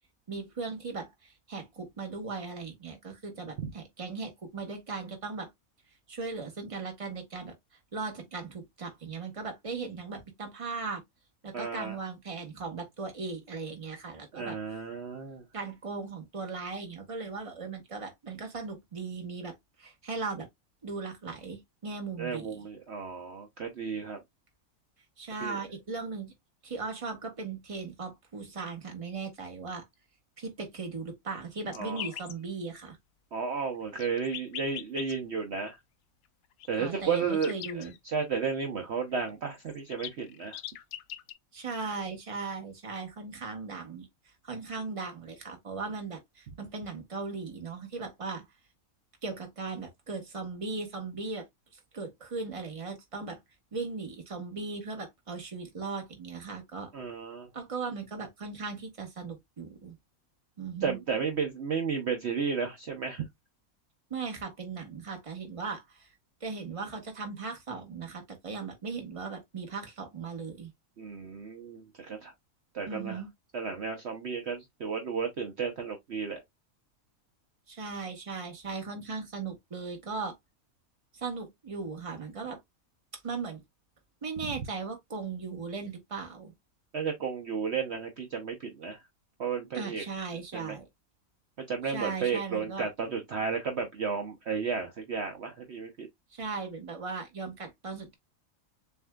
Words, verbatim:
มีเพื่อนที่แบบแหกคุกมาด้วยอะไรอย่างเงี้ยก็คือจะแบบแหกแก๊งแหกคุกมาด้วยกันก็ต้องแบบช่วยเหลือซึ่งกันและกันในการแบบรอดจากการถูกจับอย่างเงี้ยมันก็แบบได้เห็นทั้งแบบมิตรภาพแล้วอ่ก็การวาางแผนของแบบตัวเอกอะไรอย่างเงี้ยค่ะแล้วก็อ่แบบาการโกงของตัวร้ายอย่างเงี้ยก็เลยว่าแบบเออมันก็แบบมันก็สนุกดีมีแบบให้เราแบบดูหลากหลายแง่มุมดี แง่มุมอีกอ๋อก็ดีครับใช่คืออีกเรื่องหนึ่งที่อ้อชอบก็เป็นเทนออฟปูซานค่ะไม่แน่ใจว่าพี่เป็ดเคยดูหรือเปล่าที่แบบอ๋อวิ่งหนีซอมบี้อะค่ะอ๋ออ๋อเหมือนเคยได้ได้ได้ยินอยู่นะแต่อ๋อถ้าจะว่าแต่ยังไม่เคยดูใช่แต่เรื่องนี้เหมือนเขาดังป่ะถ้าพี่จะไม่ผิดนะใช่ใช่ใช่ค่อนข้างดังค่อนข้างดังเลยค่ะเพราะว่ามันแบบมันเป็นหนังเกาหลีเนาะที่แบบว่าเกี่ยวกับการแบบเกิดซอมบี้ซอมบี้แบบเกิดขึ้นอะไรเงี้ยแล้วจะต้องแบบวิ่งหนีซอมบี้เพื่อแบบเอาชีวิตรอดอย่างเงี้ยค่ะก็อืมเอาก็ว่ามันก็แบบค่อนข้างที่จะสนุกอยู่อือฮึ แต่แต่ไม่เป็นไม่มีเป็นซีรีส์แล้วใช่ไหมไม่ค่ะเป็นหนังค่ะแต่เห็นว่าแต่เห็นว่าเขาจะทำภาคสองนะคะแต่ก็ยังแบบไม่เห็นว่าแบบมีภาคสองมาเลยอืมแต่ก็แต่ก็นะอือฮึแต่หนังแนวซอมบี้ก็ถือว่าดูแล้วตื่นเต้นสนุกดีแหละใช่ใช่ใช่ค่อนข้างสนุกเลยก็สนุกอยู่ค่ะมันก็แบบมันเหมือนไม่แน่ใจว่ากงยูเล่นหรือเปล่าน่าจะกงยูเล่นนะถ้าพี่จำไม่ผิดนะเพราะเป็นพระเอกอ่าใช่ใช่ใช่ไหมก็จำได้ใช่เหมือนพระเอกโดใช่มันก็นกัดตอนสุดท้ายแล้วก็แบบยอมอะไรอย่างสักอย่างวะถ้าพี่ไม่ผิดใช่เหมือนแบบว่ายอมกัดตอนสุด